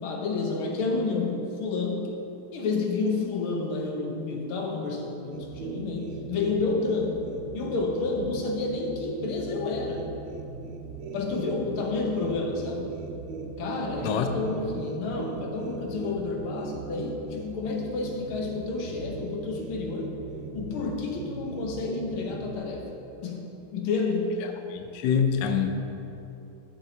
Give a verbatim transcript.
Bah, beleza, marquei a reunião com o fulano. Em vez de vir o fulano da reunião comigo, tava conversando comigo, discutindo e-mail, veio o Beltrano. E o Beltrano não sabia nem que empresa eu era. Para tu ver o tamanho do problema, sabe? Cara, Nossa. Que, não, cada um que o desenvolvedor passa, daí, tipo, como é que tu vai explicar isso pro teu chefe ou pro teu superior? O porquê que tu não consegue entregar a tua tarefa? Entende? Realmente, é,